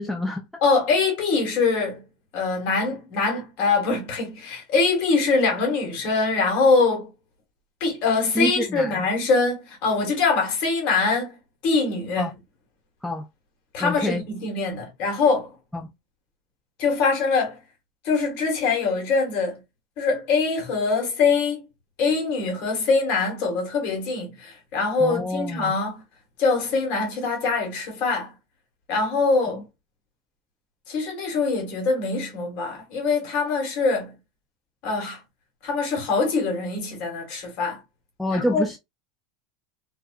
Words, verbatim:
什么？哦，A B 是呃男男呃不是呸，A B 是两个女生，然后 B 呃 C C 是是男。男生啊，我就这样吧，C 男 D 女，哦，好他们是，OK，异性恋的，然后好，就发生了，就是之前有一阵子，就是 A 和 C，A 女和 C 男走的特别近，然后经哦，常叫 C 男去他家里吃饭，然后其实那时候也觉得没什么吧，因为他们是，呃，他们是好几个人一起在那儿吃饭，哦，然后就不是